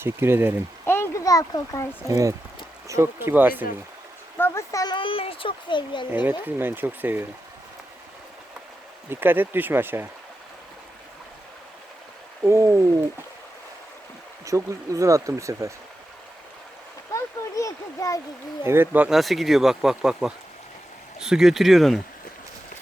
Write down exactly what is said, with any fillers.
Teşekkür ederim. En güzel kokan şey. Evet. Çok kibarsın. Baba sen onları çok seviyorsun değil mi? Evet kızım, ben çok seviyorum. Dikkat et, düşme aşağı. Oo. Çok uzun attım bu sefer. Bak oraya kadar gidiyor. Evet bak nasıl gidiyor, bak bak bak bak. Su götürüyor onu.